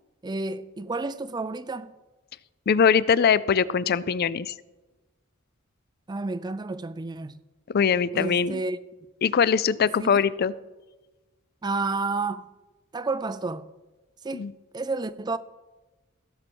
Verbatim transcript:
Eh, ¿y cuál es tu favorita? Mi favorita es la de pollo con champiñones. Ah, me encantan los champiñones. Uy, a mí también. Este, ¿Y cuál es tu taco fíjate, favorito? ah, taco al pastor. Sí, es el de todo.